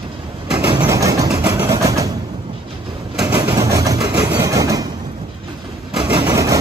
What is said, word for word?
(no speech)